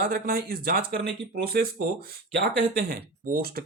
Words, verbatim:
याद रखना है इस जांच करने की प्रोसेस को क्या कहते हैं, पोस्ट